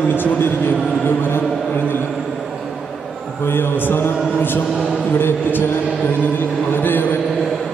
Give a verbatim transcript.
വിളിച്ചുകൊണ്ടിരിക്കുകയായിരുന്നു, എനിക്ക് വരാൻ കഴിഞ്ഞില്ല. അപ്പോൾ ഈ അവസാന നിമിഷം ഇവിടെ എത്തിച്ചേരാൻ കഴിഞ്ഞതിൽ വളരെയേറെ